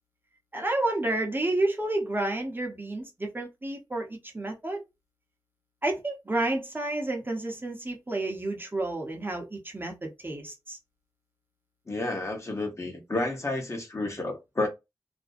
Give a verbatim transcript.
And I wonder, do you usually grind your beans differently for each method? I think grind size and consistency play a huge role in how each method tastes. Yeah, absolutely. Grind size is crucial.